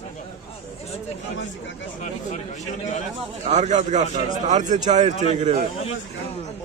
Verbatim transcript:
კარგად გახარს, არც ჩაერთი ეგრევე.